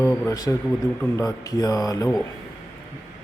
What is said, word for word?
പ്രേക്ഷകർക്ക് ബുദ്ധിമുട്ടുണ്ടാക്കിയാലോ?